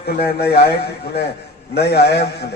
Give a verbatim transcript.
खुले, नए आई I T खुले, नए आई आई एम खुले।